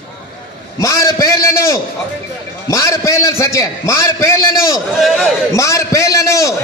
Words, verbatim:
మారు పేర్లను మారు పేర్లను సత్య మారు పేర్లను మారు పేర్లను